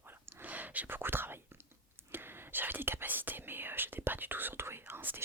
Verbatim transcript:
Voilà. J'ai beaucoup travaillé. J'avais des capacités, mais euh, j'étais pas du tout surdouée. Hein. C'était